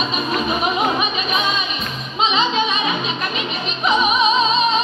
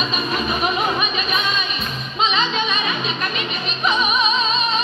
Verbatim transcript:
Todos los ay, ay, ay, mala de la araña que a mí me picó.